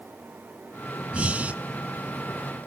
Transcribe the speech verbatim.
(no speech)